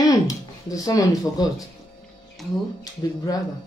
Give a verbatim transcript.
Mm, there's someone you forgot. Who? Big Brother.